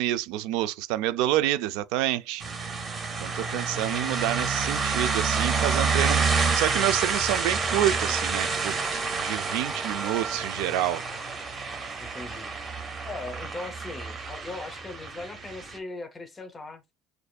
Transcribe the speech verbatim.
Isso, os músculos, tá meio dolorido, exatamente. Então tô pensando em mudar nesse sentido, assim, fazer um treino. Só que meus treinos são bem curtos, assim, né? Tipo, de vinte minutos em geral. Entendi. É, então assim, eu acho que às vezes vale a pena você acrescentar